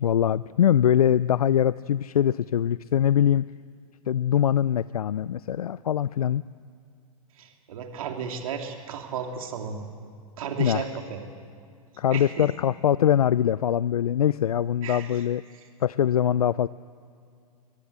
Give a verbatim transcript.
Vallahi bilmiyorum, böyle daha yaratıcı bir şey de seçebiliriz. İşte ne bileyim, işte Duman'ın mekanı mesela falan filan. Ya da kardeşler kahvaltı salonu. Ne? Kardeşler kafe. Kardeşler kahvaltı ve nargile falan böyle. Neyse ya, bunu daha böyle başka bir zaman daha fazla